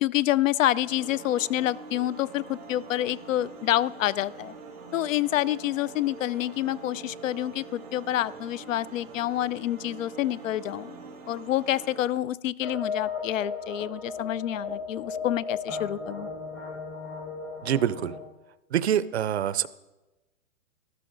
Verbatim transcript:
क्योंकि जब मैं सारी चीज़ें सोचने लगती हूँ तो फिर खुद के ऊपर एक डाउट आ जाता है। तो इन सारी चीज़ों से निकलने की मैं कोशिश कर रही हूँ कि खुद के ऊपर आत्मविश्वास लेके आऊँ और इन चीज़ों से निकल जाऊँ। और वो कैसे करूँ, उसी के लिए मुझे आपकी हेल्प चाहिए। मुझे समझ नहीं आ रहा कि उसको मैं कैसे शुरू करूँ? जी, बिल्कुल। देखिए अ, स